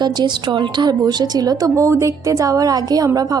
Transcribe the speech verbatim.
যে স্টলটা বসেছিল। তো বউ দেখতে যাওয়ার আগে আমরা ভাব